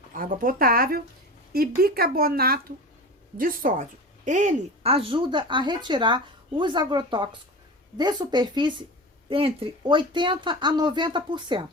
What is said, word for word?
água potável e bicarbonato de sódio. Ele ajuda a retirar os agrotóxicos de superfície entre oitenta a noventa por cento.